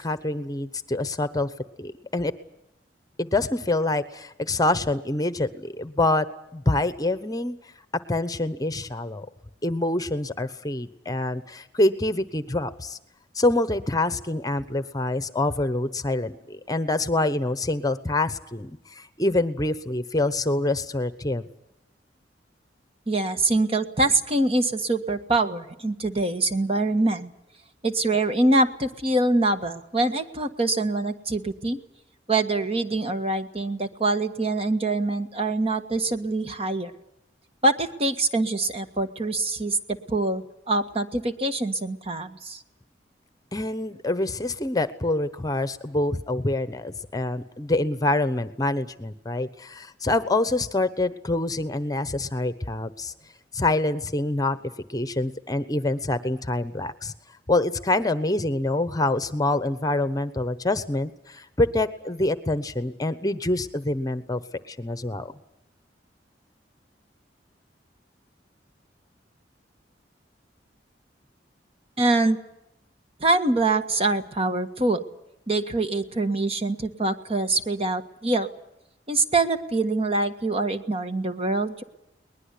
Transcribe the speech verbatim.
scattering leads to a subtle fatigue. And it, it doesn't feel like exhaustion immediately, but by evening, attention is shallow, emotions are frayed, and creativity drops. So multitasking amplifies overload silently. And that's why, you know, single tasking, even briefly, feels so restorative. Yeah, single tasking is a superpower in today's environment. It's rare enough to feel novel. When I focus on one activity, whether reading or writing, the quality and enjoyment are noticeably higher. But it takes conscious effort to resist the pull of notifications and tabs. And resisting that pull requires both awareness and the environment management, right? So I've also started closing unnecessary tabs, silencing notifications, and even setting time blocks. Well, it's kind of amazing, you know, how small environmental adjustments protect the attention and reduce the mental friction as well. And time blocks are powerful. They create permission to focus without guilt. Instead of feeling like you are ignoring the world,